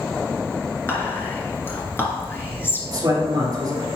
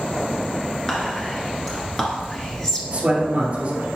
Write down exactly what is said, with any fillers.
I will always. Sweat month, wasn't it?